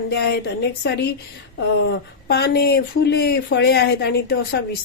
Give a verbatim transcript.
कांदे आहेत, अनेक सारी पाने, फुले, फळे आहेत आणि तो असा